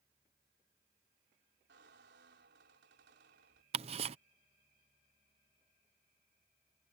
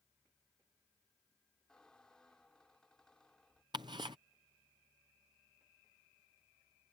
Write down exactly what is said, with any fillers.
(no speech)